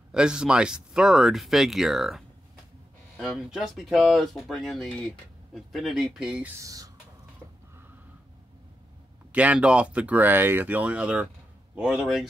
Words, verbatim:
This is my third figure. And just because we'll bring in the Infinity piece, Gandalf the Grey, the only other Lord of the Rings